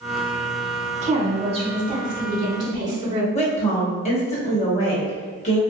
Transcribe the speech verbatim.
Kara rose from his desk and began to pace the room. Whitcomb, instantly awake, gave